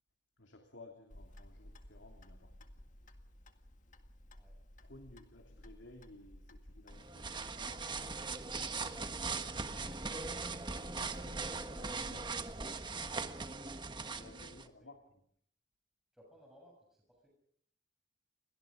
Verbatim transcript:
À chaque fois, tu sais, on prend un jour différent, mais on n'a pas. Ouais. Trop nul, là tu te réveilles et c'est tu bout d'un Tu vas prendre la marque parce que c'est parfait.